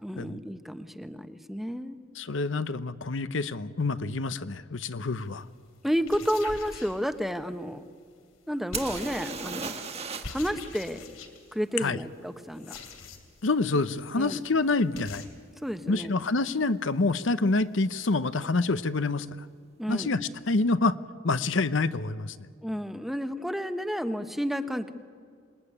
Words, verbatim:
ううん、いいかもしれないですね。それでなんとか、ま、コミュニケーションうまくいきますかね？うちの夫婦は。え、いくと思いますよ。だって、あの、なんだろう、もうね、あの、話してくれてるじはい。ゃないですか、奥さんが。そうですそうです。うん。話す気はないんじゃない。そうですよむしろね。話なんかもうしたくないって言いつつも、また話をしてくれますから。うん。話がしたいのは間違いないと思いますね。うん、なんで、そこれでね、もう信頼関係